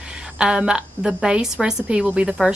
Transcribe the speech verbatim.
Um, the base recipe will be the first